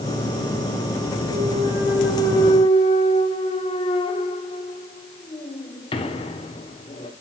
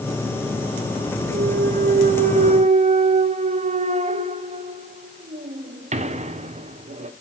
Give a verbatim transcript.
(no speech)